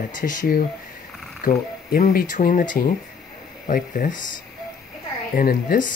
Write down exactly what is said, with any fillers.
That tissue go in between the teeth like this, and in this